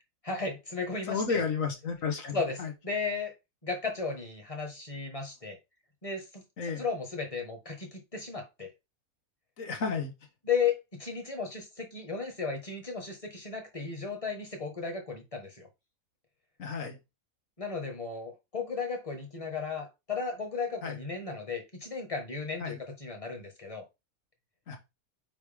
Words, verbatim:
はい、詰め込みまその手があして、りましたね、確かに。そうです。はい。で、学科長に話しまして、で、そえ卒え。論も全てもう書き切ってしまってではい。で、いちにちも出席よねんせいはいちにちも出席しなくていい状態にして航空大学校に行ったんですよ。はい。なので、もう、航空大学校に行きながら、ただ航空大学校はい。にねんなので、いちねんかん留年というはい。形にはなるんですけどあ。